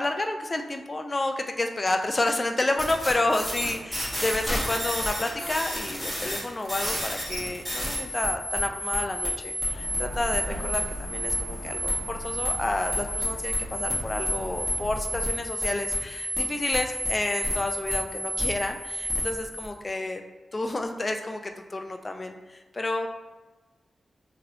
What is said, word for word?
Alargar aunque sea el tiempo, no que te quedes pegada tres horas en el teléfono, pero sí, de vez en cuando una plática y el teléfono o algo para que no se sienta tan abrumada la noche. Trata de recordar que también es como que algo forzoso, a las personas tienen que pasar por algo, por situaciones sociales difíciles en toda su vida, aunque no quieran. Entonces como que tú, es como que tu turno también, pero